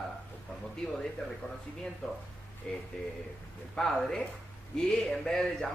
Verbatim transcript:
con motivo de este reconocimiento este, del padre, y en vez de llamar